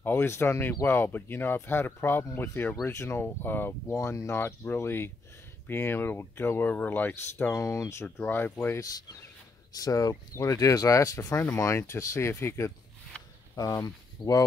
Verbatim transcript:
always done me well. But you know, I've had a problem with the original uh, one not really being able to go over like stones or driveways. So what I did is I asked a friend of mine to see if he could um, weld